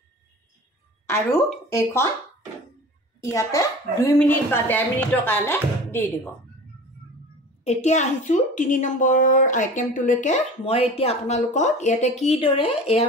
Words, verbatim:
আৰু এইখন ইয়াতে দুই মিনিট বা ডেৰ মিনিটৰ কাৰণে দি দিব এতিয়া আহিছো তিনি নম্বৰ আইটেমটোলৈকে মই এতিয়া আপোনালোকক ইয়াতে কিদৰে